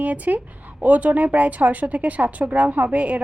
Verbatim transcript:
নিয়েছি, ওজনে প্রায় ছয়শো থেকে সাতশো গ্রাম হবে। এর